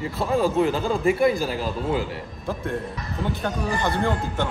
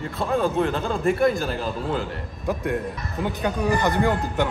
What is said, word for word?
いや、皮がこういうなかなかでかいんじゃないかなと思うよね。だってこの企画始めようって言ったの